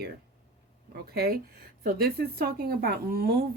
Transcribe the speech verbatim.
here. Okay, so this is talking about moving